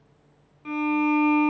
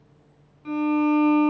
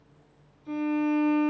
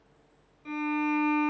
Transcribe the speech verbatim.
(no speech)